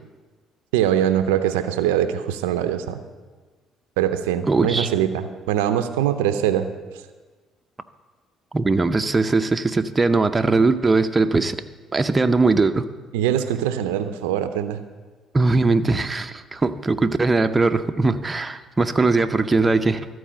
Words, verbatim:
Sí, obvio, no creo que sea casualidad de que justo no lo haya usado. Pero pues sí, muy Uy, facilita. Bueno, vamos como tres cero. uy, no, pues es, es, es que este te no mata re duro, es, pero pues está tirando muy duro. Y ya la escultura general, por favor, aprenda. Obviamente, como cultura general, pero más conocida por quién sabe qué.